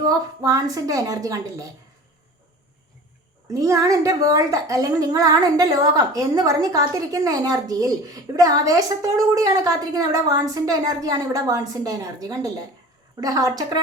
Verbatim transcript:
Of വാൻസിൻ്റെ energy കണ്ടില്ലേ? നീയാണ് എൻ്റെ വേൾഡ്, അല്ലെങ്കിൽ നിങ്ങളാണ് എൻ്റെ ലോകം എന്ന് പറഞ്ഞ് കാത്തിരിക്കുന്ന എനർജിയിൽ ഇവിടെ ആവേശത്തോടു കൂടിയാണ് കാത്തിരിക്കുന്നത്. ഇവിടെ വാൻസിൻ്റെ എനർജിയാണ്, ഇവിടെ വാൻസിൻ്റെ എനർജി കണ്ടില്ലേ? ഇവിടെ ഹാർട്ട് ചക്ര